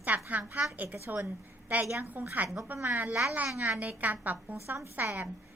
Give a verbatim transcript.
จากทางภาคเอกชนแต่ยังคงขาดงบประมาณและแรงงานในการปรับปรุงซ่อมแซม